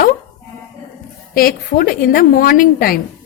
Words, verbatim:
take food in the morning time.